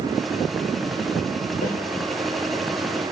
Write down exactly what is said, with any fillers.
(no speech)